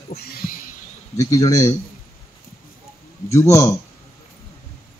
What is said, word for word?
जे कि जड़े युव